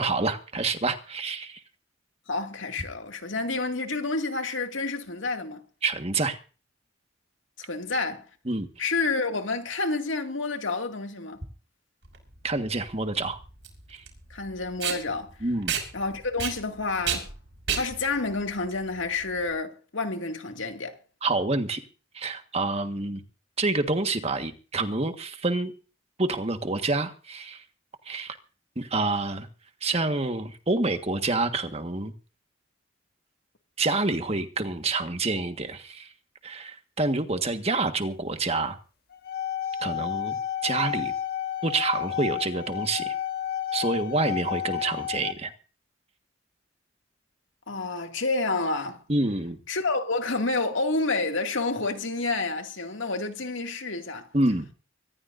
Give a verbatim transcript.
好了，开始吧。好，开始了。我首先第一个问题是，这个东西它是真实存在的吗？存在。存在，嗯，是我们看得见、摸得着的东西吗？看得见，摸得着。看得见、摸得着。嗯，然后这个东西的话，它是家里面更常见的，还是外面更常见一点？好问题。嗯，这个东西吧，可能分不同的国家。啊、呃像欧美国家可能家里会更常见一点，但如果在亚洲国家，可能家里不常会有这个东西，所以外面会更常见一点。啊，这样啊，嗯这我可没有欧美的生活经验呀。行，那我就尽力试一下。嗯